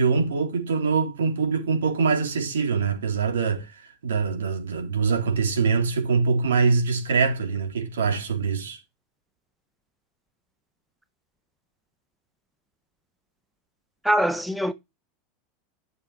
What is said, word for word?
um pouco e tornou para um público um pouco mais acessível, né? Apesar da, da, da, da- dos acontecimentos, ficou um pouco mais discreto ali, né? O que que tu acha sobre isso? Cara, assim, eu